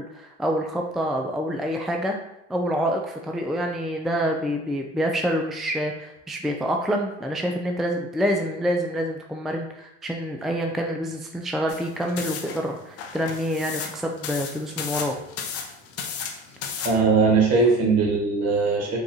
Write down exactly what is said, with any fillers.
أول خبطة أو أول أي حاجة، أول عائق في طريقه يعني ده بي بي بيفشل ومش مش بيتأقلم. أنا شايف إن أنت لازم لازم لازم لازم تكون مرن عشان أيا كان البيزنس اللي أنت شغال فيه يكمل وتقدر تنميه يعني وتكسب فلوس من وراه. آه، أنا شايف إن ال- شايف